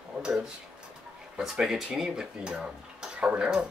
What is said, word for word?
All good. But spaghettini with the um, carbonara,